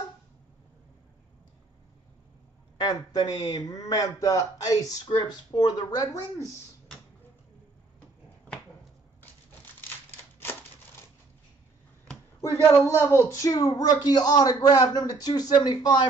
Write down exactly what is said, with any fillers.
Anthony Mantha ice scripts for the Red Wings. We've got a level two rookie autograph number two seventy-five